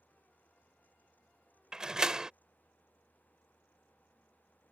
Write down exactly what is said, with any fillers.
(no speech)